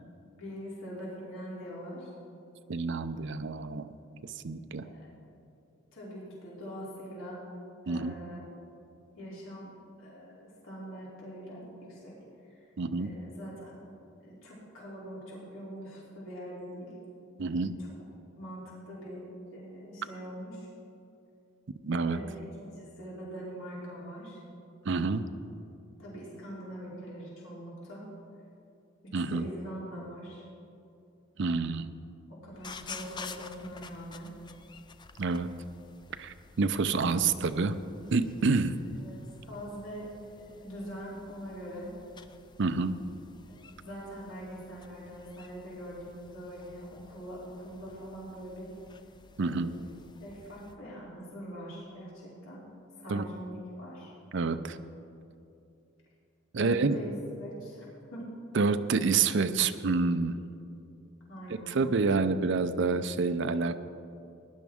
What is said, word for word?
Birinci sırada Finlandiya var. Finlandiya. Aa, kesinlikle. Tabii ki de doğasıyla, Hı hı. e, yaşam e, standartlarıyla yüksek. Hı hı. E, zaten e, çok kalabalık, çok yoğun nüfuslu bir yerde değil. Hı hı. Çok mantıklı bir e, şey olmuş. Evet. E, ikinci sırada Danimarka var. Hı hı. Tabii İskandinav ülkeleri çoğunlukta. Hı Üçte hı. İzlanda var. Hı. O kadar kalabalık olmasına rağmen. Evet. Nüfus az tabii. Evet, az ve düzen ona göre. Hı hı. Zaten belgesellerde vesairede gördüğümüzde öyle okula, okulda falan böyle Hı hı. şey farklı yani huzur var gerçekten. Tabii. Sakinlik var. Evet. E, Dörtte İsveç. dörtte İsveç. Hmm. E Harika. tabii yani biraz daha şeyle alakalı.